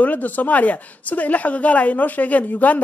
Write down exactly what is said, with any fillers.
dowladda Soomaaliya sida ila xogagaal ay noo sheegeen Uganda